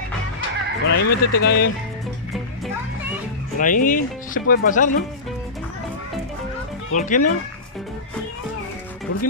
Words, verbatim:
Por ahí métete, Gael. Por ahí sí se puede pasar, ¿no? ¿Por qué no? ¿Por qué no?